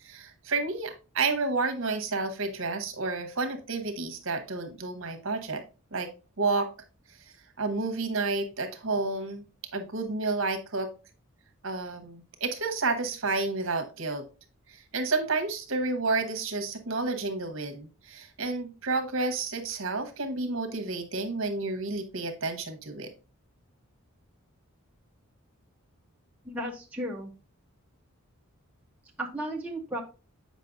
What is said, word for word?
For me, I reward myself with rest or fun activities that don't blow my budget, like walk, a movie night at home, a good meal I cook. Um, it feels satisfying without guilt. And sometimes the reward is just acknowledging the win. And progress itself can be motivating when you really pay attention to it. That's true. Acknowledging